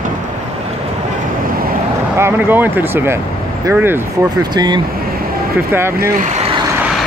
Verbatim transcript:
I'm gonna go into this event. There it is, four fifteen Fifth Avenue.